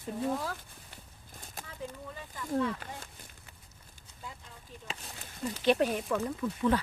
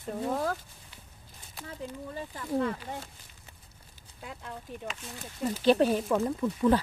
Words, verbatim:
เป็นมูมาเป็นมูเลยสับหลักเลยตัดเอาสีดอกนึงเก็บไปให้ปอมน้ำผุนผุนอ่ะ